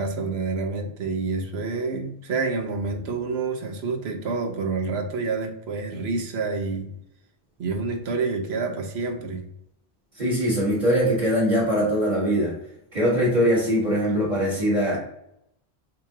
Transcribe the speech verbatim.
pasa verdaderamente y eso es, o sea, en el momento uno se asusta y todo, pero al rato ya después risa y, y es una historia que queda para siempre. Sí, sí, son historias que quedan ya para toda la vida. ¿Qué otra historia así, por ejemplo, parecida